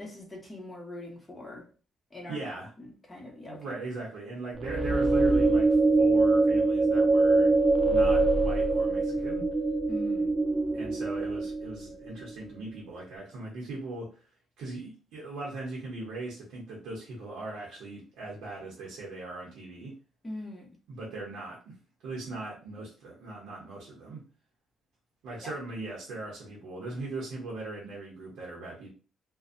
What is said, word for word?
this is the team we're rooting for in our yeah. kind of yeah. Okay. Right, exactly. And like there there was literally like four families that were not white or Mexican. Mm. And so it was it was interesting to meet people like that, because I'm like, these people, because a lot of times you can be raised to think that those people are actually as bad as they say they are on T V, mm. but they're not. At least not most of them, not not most of them. Like yeah. certainly, yes, there are some people. There's there's people that are in every group that are bad people.